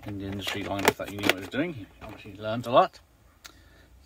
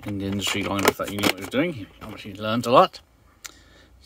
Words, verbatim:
in the industry long enough that you knew what you were doing. You obviously learned a lot.